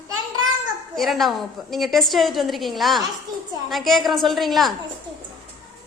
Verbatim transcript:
இரண்டாம் வகுப்பு. நீங்க டெஸ்ட் எழுதிட்டு வந்திருக்கீங்களா? நான் கேக்குறேன், சொல்றீங்களா?